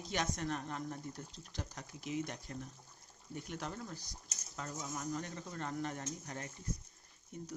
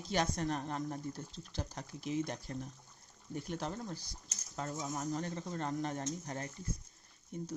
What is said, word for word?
কি আসে না রান্না দিতে, চুপচাপ থাকে, কেউই দেখে না, দেখলে তবে না পারবো। আমার অনেক রকমের রান্না জানি, ভ্যারাইটিস, কিন্তু